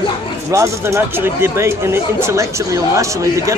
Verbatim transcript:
rather than actually debating it intellectually or rationally to get